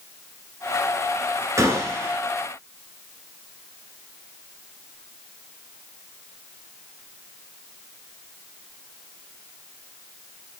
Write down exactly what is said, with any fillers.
(no speech)